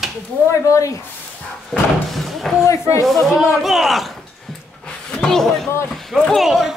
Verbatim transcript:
Good boy, buddy. Good boy, Frank. Good boy, bud. Good boy, bud. Good boy.